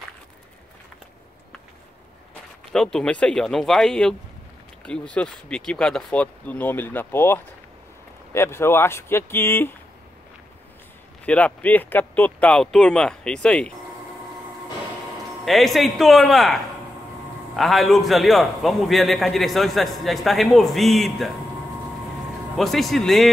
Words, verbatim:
Então, turma, é isso aí, ó. Não vai... Eu, se eu subir aqui por causa da foto do nome ali na porta. É, pessoal, eu acho que aqui será perca total, turma. É isso aí. É isso aí, turma. A Hilux ali, ó. Vamos ver ali que a direção já, já está removida. Vocês se lembram?